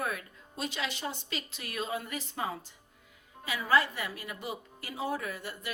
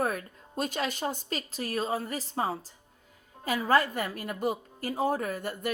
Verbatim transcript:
word which I shall speak to you on this mount, and write them in a book, in order that there